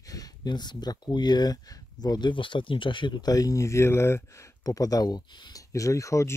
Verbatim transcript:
więc brakuje wody. W ostatnim czasie tutaj niewiele popadało. Jeżeli chodzi